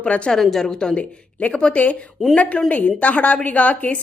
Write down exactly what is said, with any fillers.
ప్రచారం జరుగుతోంది. లేకపోతే ఉన్నట్లుండి ఇంత హడావిడిగా కేసు